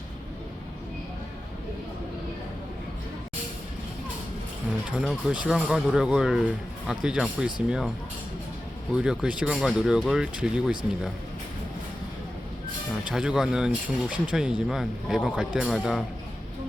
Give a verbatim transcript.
음, 저는 그 시간과 노력을 아끼지 않고 있으며 오히려 그 시간과 노력을 즐기고 있습니다. 어, 자주 가는 중국 심천이지만 매번 갈 때마다